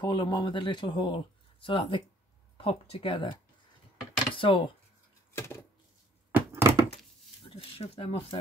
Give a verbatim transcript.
pull them on with a little hole so that they pop together. So I'll just shove them off there.